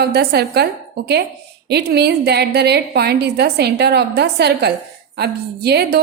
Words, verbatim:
of the circle. Okay, it means that the red point is the center of the circle. अब ये दो